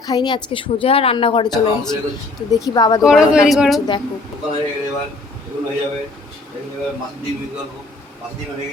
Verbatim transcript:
খাইনি, আজকে সোজা রান্নাঘরে চলে গেছি। তো দেখি বাবা দোকানে তৈরি করো, দেখো